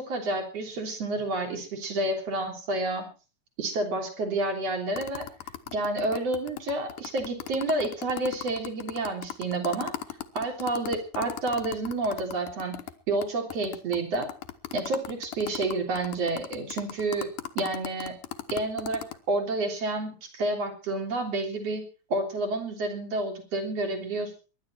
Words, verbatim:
çok acayip bir sürü sınırı var İsviçre'ye, Fransa'ya, işte başka diğer yerlere ve yani öyle olunca işte gittiğimde de İtalya şehri gibi gelmişti yine bana. Alp, Alp dağlarının orada zaten yol çok keyifliydi. Ya çok lüks bir şehir bence. Çünkü yani genel olarak orada yaşayan kitleye baktığında belli bir ortalamanın üzerinde olduklarını görebiliyorsun.